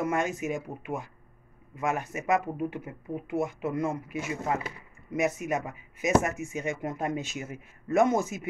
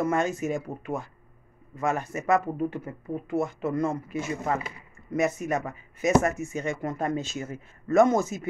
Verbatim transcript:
Ton mari serait pour toi. Voilà, c'est pas pour d'autres, mais pour toi, ton homme que je parle. Merci là-bas. Fais ça, tu serais content, mes chéris. L'homme aussi peut